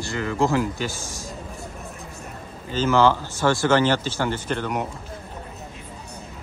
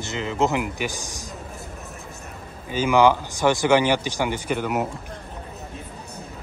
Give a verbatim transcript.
じゅうごふんです。今サウス側にやってきたんですけれども、